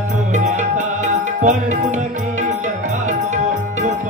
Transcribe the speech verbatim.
परतुन